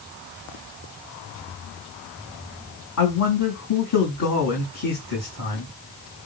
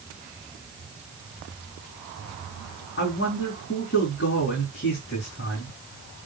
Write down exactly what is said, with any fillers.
I wonder who he'll go and kiss this time.